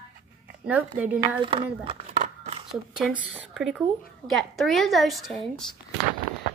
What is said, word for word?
Nope, they do not open in the back. So tins, pretty cool. Got three of those tins.